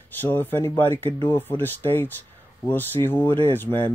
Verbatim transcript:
So if anybody could do it for the States, we'll see who it is, man.